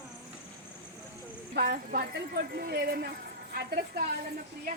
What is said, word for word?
బట్టలు కొట్లు ఏదైనా అడ్రస్ కావాలన్నా ప్రియా